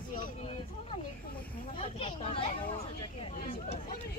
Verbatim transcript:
여기 성산 일품호 장사까지 갔다 왔어요.